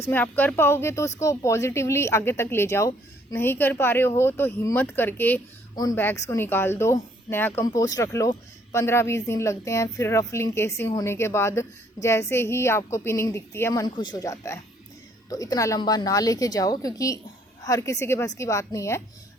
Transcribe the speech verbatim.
उसमें आप कर पाओगे तो उसको पॉजिटिवली आगे तक ले जाओ, नहीं कर पा रहे हो तो हिम्मत करके उन बैग्स को निकाल दो, नया कंपोस्ट रख लो। पंद्रह बीस दिन लगते हैं, फिर रफलिंग केसिंग होने के बाद जैसे ही आपको पिनिंग दिखती है मन खुश हो जाता है। तो इतना लंबा ना लेके जाओ, क्योंकि हर किसी के बस की बात नहीं है।